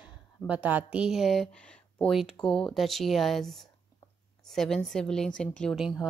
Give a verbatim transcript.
बताती है पोइट को that she has seven siblings including her